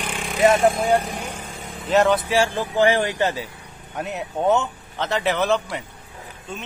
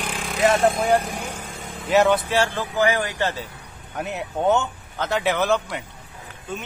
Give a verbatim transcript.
हे आता पळयात तुमी, ह्या रस्त्यार लोक कशे वयता ते, आनी हो आता डेव्हलपमेंट. तुम्ही